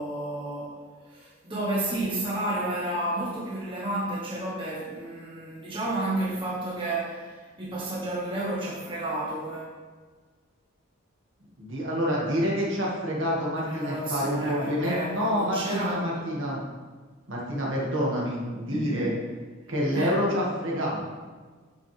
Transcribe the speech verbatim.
dove sì, il salario era molto più rilevante, cioè vabbè, mh, diciamo anche il fatto che il passaggio all'euro ci ha fregato. eh. Di- allora, dire che ci ha fregato Martina e fare un Generazione, complimento. No, perché Martina, c'era... Martina, Martina, perdonami, dire che l'euro ci ha fregato